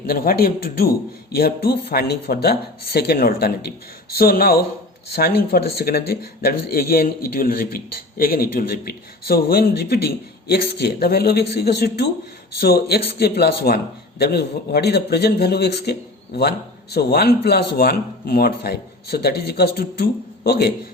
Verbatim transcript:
then what you have to do, you have to finding for the second alternative. So now finding for the second alternative, that is again it will repeat, again it will repeat. So when repeating xk, the value of x equals to two, so xk plus one, that means what is the present value of xk? one. So one plus one mod five, so that is equals to two. Okay,